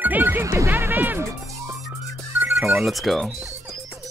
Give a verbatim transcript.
Patience is at an end! Come on, let's go.